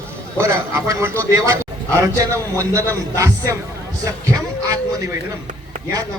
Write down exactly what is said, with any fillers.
बरं आपण म्हणतो देवा अर्चनम वंदनम दास्यम सख्यम आत्मनिवेदनम या